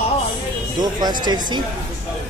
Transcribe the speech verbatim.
दो first AC